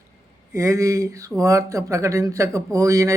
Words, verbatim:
ఏది సువార్త ప్రకటించకపోయిన